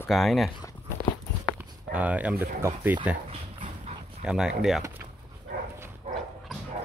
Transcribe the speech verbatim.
cái này. À, em được cọc tịt này, em này cũng đẹp.